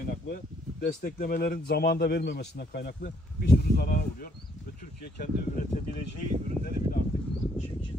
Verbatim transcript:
kaynaklı, desteklemelerin zamanda verilmemesinden kaynaklı bir sürü zarar oluyor ve Türkiye kendi üretebileceği ürünleri bile artık çiftçi